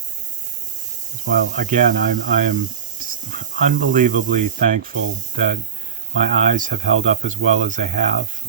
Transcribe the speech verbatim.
Well, again, I'm, I am unbelievably thankful that my eyes have held up as well as they have.